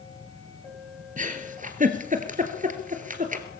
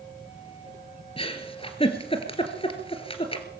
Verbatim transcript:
(no speech)